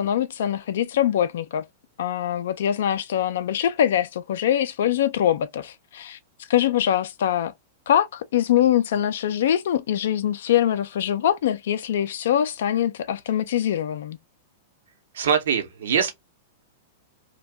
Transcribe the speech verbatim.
становится находить работников. А, Вот я знаю, что на больших хозяйствах уже используют роботов. Скажи, пожалуйста, как изменится наша жизнь и жизнь фермеров и животных, если все станет автоматизированным? Смотри, если